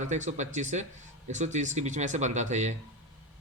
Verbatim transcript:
एक सौ पच्चीस से एक सौ तीस के बीच में ऐसे बनता था ये।